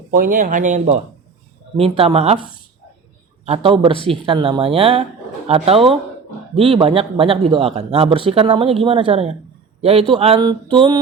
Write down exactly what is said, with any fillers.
Poinnya yang hanya yang bawah. Minta maaf atau bersihkan namanya atau di banyak-banyak didoakan. Nah, bersihkan namanya gimana caranya? Yaitu antum